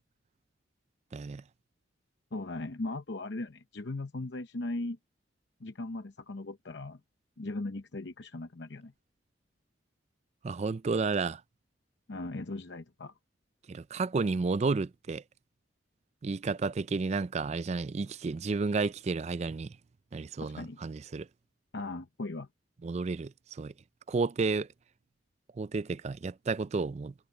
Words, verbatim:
だよね。そうだね。まあ、あとはあれだよね。自分が存在しない時間まで遡ったら、自分の肉体で行くしかなくなるよね。あ、本当だな。うん、江戸時代とか。けど、過去に戻るって、言い方的になんかあれじゃない、生きて、自分が生きてる間になりそうな確かに。感じする。ああ、ぽいわ。戻れる、そういう。肯定、肯定ってか、やったことをも